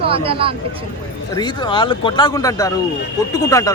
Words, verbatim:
రీతు వాళ్ళు కొట్లాడుకుంటుంటారు కొట్టుకుంటుంటారు